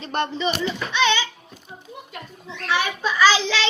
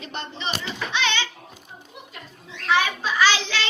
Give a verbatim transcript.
Bang dulu. I I like